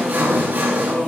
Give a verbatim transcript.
(no speech)